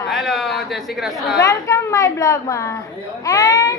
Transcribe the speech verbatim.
Hello જય Shri Krishna, welcome my બ્લોગમાં.